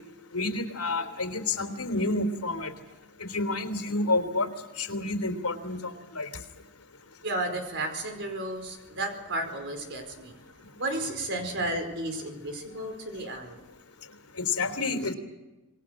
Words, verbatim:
read it, uh, I get something new from it. It reminds you of what's truly the importance of life. Yeah, the facts and the rules, that part always gets me. What is essential is invisible to the eye. Exactly, it